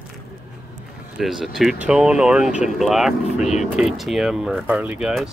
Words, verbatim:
It is a two-tone, orange and black for you K T M or Harley guys.